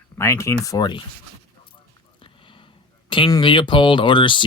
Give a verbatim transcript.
nineteen forty. King Leopold orders